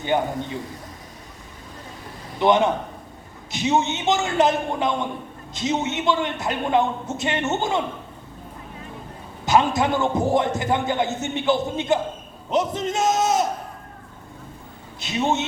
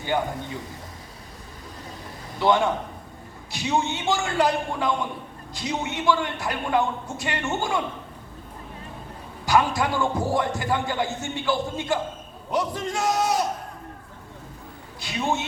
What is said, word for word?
대하는 이유입니다. 또 하나, 기호 이 번을 달고 나온 기호 이 번을 달고 나온 국회의원 후보는 방탄으로 보호할 대상자가 있습니까? 없습니까? 없습니다. 기호